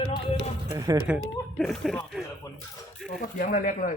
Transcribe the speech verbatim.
เขาก็เถียงเล็กเลย